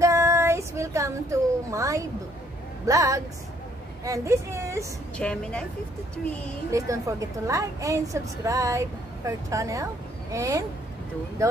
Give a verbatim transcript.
Guys, welcome to my vlogs, and this is Gemini fifty-three. Please don't forget to like and subscribe her channel, and don't